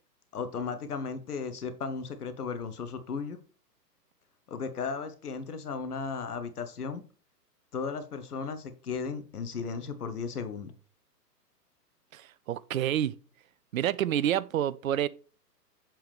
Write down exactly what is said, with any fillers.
automáticamente sepan un secreto vergonzoso tuyo, o que cada vez que entres a una habitación, todas las personas se queden en silencio por diez segundos. Ok. Mira que me iría por, por el